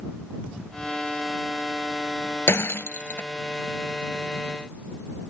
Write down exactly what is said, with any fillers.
(no speech)